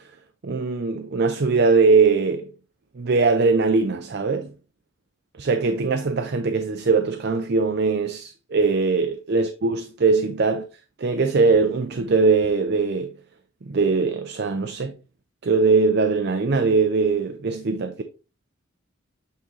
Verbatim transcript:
un- una subida de, de adrenalina, ¿sabes? O sea, que tengas tanta gente que se sepa tus canciones, eh, les gustes y tal, tiene que ser un chute de, de, de, o sea, no sé, creo de, de adrenalina, de, de, de excitación.